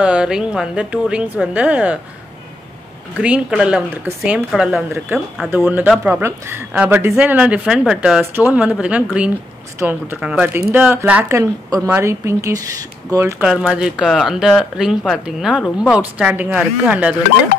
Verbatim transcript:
ring வந்து two rings வந்து green கலர்ல வந்திருக்கு சேம் கலர்ல வந்திருக்கு அது ஒன்னு தான் ப்ராப்ளம் பட் டிசைன் எல்லாம் டிஃபரண்ட் பட் ஸ்டோன் வந்து பாத்தீங்கன்னா green ஸ்டோன் கொடுத்திருக்காங்க பட் இந்த black and ஒரு மாதிரி pinkish gold கலர் மாதிரி இருக்க அந்த ரிங் பாத்தீங்கன்னா ரொம்ப அவுட்ஸ்டாண்டிங்கா இருக்கு and அது வந்து